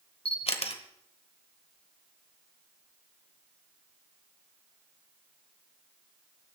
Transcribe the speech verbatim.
(no speech)